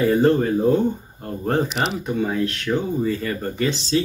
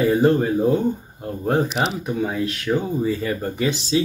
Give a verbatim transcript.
Hello, hello. Uh, welcome to my show. We have a guest